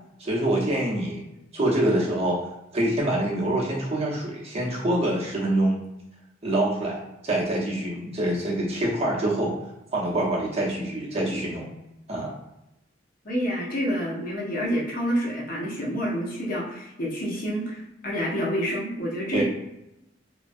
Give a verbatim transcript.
所以说我建议你做这个的时候，可以先把那个牛肉先焯一下水，先焯个十分钟，捞出来，再再继续，这这个切块儿之后放到罐罐里，再继续再继续弄啊。可以啊，这个没问题，而且焯了水，把那血沫什么去掉，也去腥，而且还比较卫生，我觉得这对，